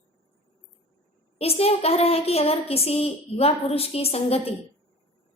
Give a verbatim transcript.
इसलिए कह रहे हैं कि अगर किसी युवा पुरुष की संगति